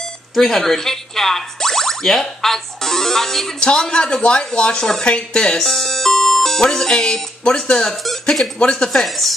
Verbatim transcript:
three hundred. Your Kit Kat. Yep. Has, has even Tom had to whitewash or paint this. What is a? What is the picket? What is the fence?